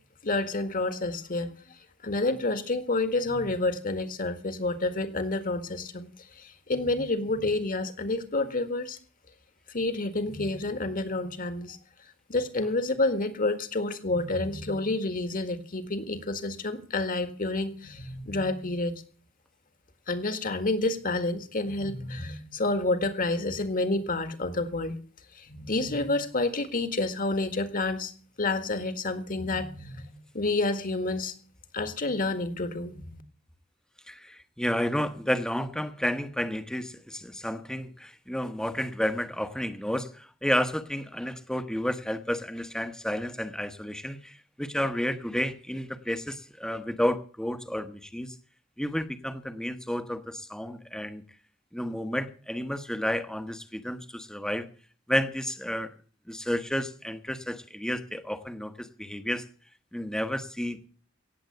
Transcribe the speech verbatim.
floods and droughts elsewhere. Another interesting point is how rivers connect surface water with underground system. In many remote areas, unexplored rivers feed hidden caves and underground channels. This invisible network stores water and slowly releases it, keeping ecosystem alive during dry periods. Understanding this balance can help solve water crisis in many parts of the world. These rivers quietly teach us how nature plans plans ahead, something that we as humans are still learning to do. Yeah, you know, the long-term planning by nature is, is something, you know, modern development often ignores. I also think unexplored rivers help us understand silence and isolation, which are rare today in the places uh, without roads or machines. River become the main source of the sound and, you know, movement. Animals rely on these rhythms to survive. When these uh, researchers enter such areas, they often notice behaviors you never see